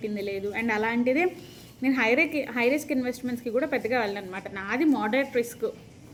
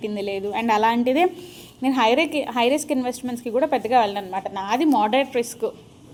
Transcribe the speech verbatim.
పెట్టింది లేదు. అండ్ అలాంటిదే నేను హై రిస్క్ హై రిస్క్ ఇన్వెస్ట్మెంట్స్కి కూడా పెద్దగా వెళ్ళను అనమాట. నాది మోడరేట్ రిస్క్.